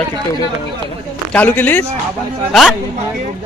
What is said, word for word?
चालू केलीस हा